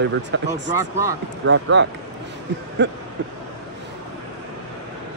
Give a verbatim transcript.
flavor text. Oh, grok grok. Grok grok.